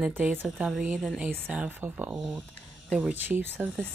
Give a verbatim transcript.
In the days of David and Asaph of old, there were chiefs of the